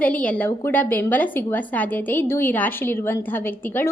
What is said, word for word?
ಎಲ್ಲವೂ ಕೂಡ ಬೆಂಬಲ ಸಿಗುವ ಸಾಧ್ಯತೆ ಇದ್ದು ಈ ರಾಶಿಯಲ್ಲಿರುವಂತಹ ವ್ಯಕ್ತಿಗಳು